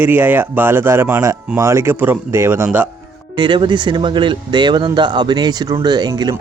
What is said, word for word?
ായ ബാലതാരമാണ് മാളികപ്പുറം ദേവനന്ദ. നിരവധി സിനിമകളിൽ ദേവനന്ദ അഭിനയിച്ചിട്ടുണ്ട് എങ്കിലും